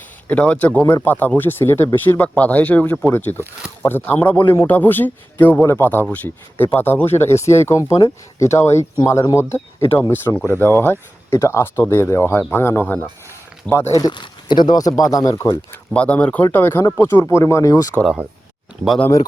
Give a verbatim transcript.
এটা হচ্ছে গমের পাতা ভুসি, সিলেটে বেশিরভাগ পাতা হিসেবে পরিচিত, অর্থাৎ আমরা বলি মোটা ভুসি, কেউ বলে পাতা ভুসি। এই পাতা ভুসি এটা এসিআই কোম্পানির, এটাও এই মালের মধ্যে এটাও মিশ্রণ করে দেওয়া হয়, এটা আস্ত দিয়ে দেওয়া হয়, ভাঙানো হয় না। বাদ এটা এটা দেওয়া আছে বাদামের খোল, বাদামের খোলটাও এখানে প্রচুর পরিমাণে ইউজ করা হয়। বাদামের